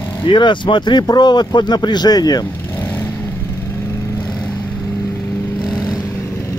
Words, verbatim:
Ира, смотри, провод под напряжением.